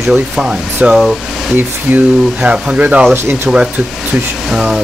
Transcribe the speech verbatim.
usually fine. So if you have one hundred dollars interest to, to uh,